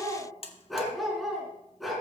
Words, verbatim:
(no speech)